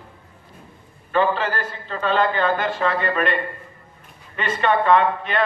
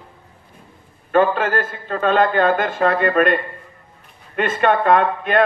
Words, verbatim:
Doctor Ajay Singh Chautala के आदर्श आगे बढ़े, इसका काम किया।